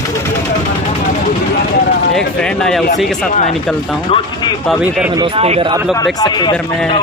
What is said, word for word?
एक फ्रेंड आया, उसी के साथ मैं निकलता हूँ। तो अभी इधर में दोस्तों, इधर आप लोग देख सकते हैं, इधर में